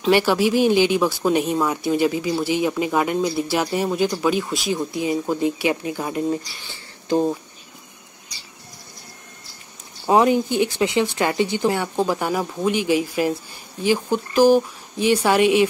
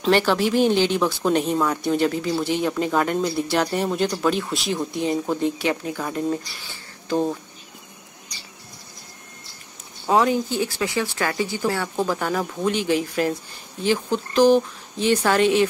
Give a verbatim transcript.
मैं कभी भी इन लेडी बग्स को नहीं मारती हूँ। जब भी मुझे ये अपने गार्डन में दिख जाते हैं मुझे तो बड़ी खुशी होती है इनको देख के अपने गार्डन में। तो और इनकी एक स्पेशल स्ट्रैटेजी तो मैं आपको बताना भूल ही गई फ्रेंड्स। ये खुद तो ये सारे